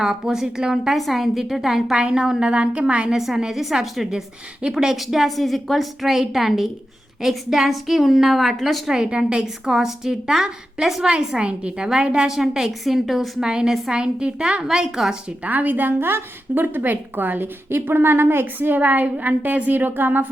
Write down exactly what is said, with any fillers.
ఆపోజిట్లో ఉంటాయి. Sine theta టైన్ పైన ఉన్నదానికి మైనస్ అనేది సబ్స్టిట్యూట్ చేస్తాం. ఇప్పుడు X dash is equal straight అండి. ఎక్స్ డాష్కి ఉన్న వాటిలో స్ట్రైట్ అంటే X cos theta plus why sine theta, why dash అంటే X into minus sine theta y cos theta. ఆ విధంగా గుర్తుపెట్టుకోవాలి. ఇప్పుడు మనం ఎక్స్ వై అంటే జీరో కామా